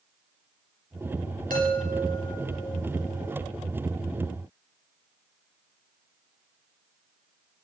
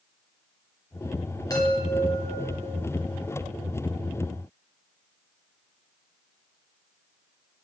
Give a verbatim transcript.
(no speech)